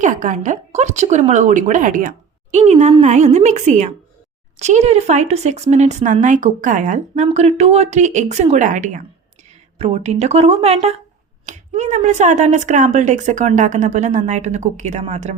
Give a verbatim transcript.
ആക്കാണ്ട് കുറച്ച് കുരുമുളക് പൊടിയും കൂടെ ആഡ് ചെയ്യാം. ഇനി നന്നായി ഒന്ന് മിക്സ് ചെയ്യാം. ചീര ഒരു ഫൈവ് ടു സിക്സ് മിനിറ്റ്സ് നന്നായി കുക്കായാൽ നമുക്കൊരു ടു ഓർ ത്രീ എഗ്സും കൂടെ ആഡ് ചെയ്യാം. പ്രോട്ടീൻ്റെ കുറവും വേണ്ട. ഇനി നമ്മൾ സാധാരണ സ്ക്രാമ്പിൾഡ് എഗ്സ് ഒക്കെ ഉണ്ടാക്കുന്ന പോലെ നന്നായിട്ടൊന്ന് കുക്ക് ചെയ്താൽ മാത്രം